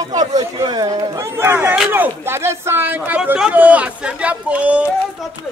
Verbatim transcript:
Cabrocho, eh. That is sign, Cabrocho, Ascendia Po.